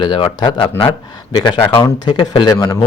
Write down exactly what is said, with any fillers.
যাবে, অর্থাৎ আপনার বিকাশ অ্যাকাউন্ট থেকে ফেলে মানে